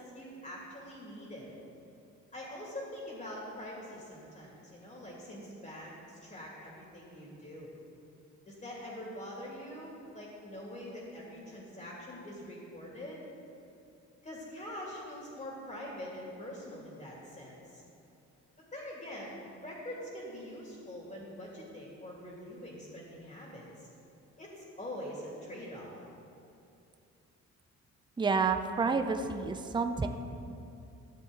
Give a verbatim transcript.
sensitive actually needed. I also think about privacy sometimes, you know, like since banks track everything you do. Does that ever bother you? Like knowing that every transaction is recorded? Because cash feels more private and personal in that sense. But then again, records can be useful when budgeting or reviewing spending habits. It's always a trade off. Yeah, privacy is something